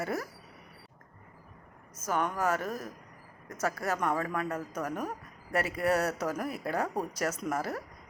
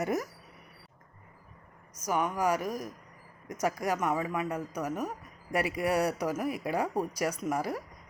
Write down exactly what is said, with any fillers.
స్వామివారు చక్కగా మామిడి మండలతోనూ గరికతోనూ ఇక్కడ పూజ చేస్తున్నారు.